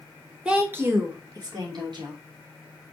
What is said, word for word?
Thank you, exclaimed Dojo.